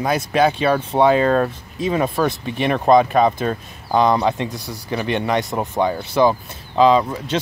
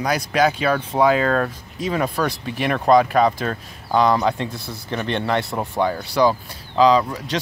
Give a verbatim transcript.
Nice backyard flyer, even a first beginner quadcopter. Um, I think this is going to be a nice little flyer. So uh, just